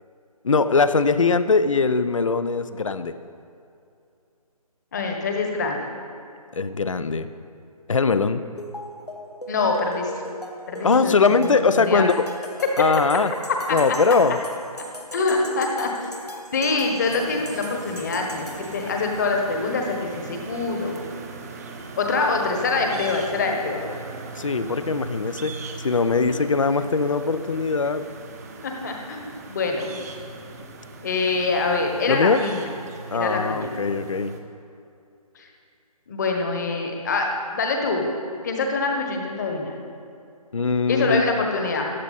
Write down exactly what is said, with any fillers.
No, la sandía gigante y el melón es grande. A ver, entonces sí es grande. Es grande. ¿Es el melón? No, perdiste. perdiste ah, solamente, o sea, cuando... Ah, no, pero... Sí, solo tienes una oportunidad, tienes que hacer todas las preguntas, sentirse seguro. Otra, otra, esta era de prueba, esta era de prueba. Sí, porque imagínese, si no me dice que nada más tengo una oportunidad. Bueno, eh, a ver, era la primera. Era ah, la primera. ok, ok. Bueno, eh, ah, dale tú, piensa tú en algo y yo intento adivinar. Mm. Y solo hay una oportunidad.